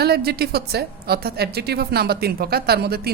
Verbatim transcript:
adjective হচ্ছে অর্থাৎ adjective of number তিন প্রকার, তার মধ্যে তিন